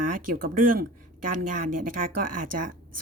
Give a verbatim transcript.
เกี่ยวกับเรื่องการงานเนี่ยนะคะก็อาจจะ